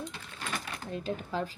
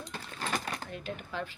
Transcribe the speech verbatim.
আর এটা একটা পারফিউম